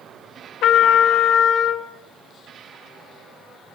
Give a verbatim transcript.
(no speech)